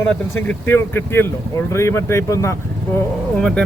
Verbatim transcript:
attention കിട്ടിയ കിട്ടിയല്ലോ already മറ്റേ ഇപ്പം ഇപ്പോൾ മറ്റേ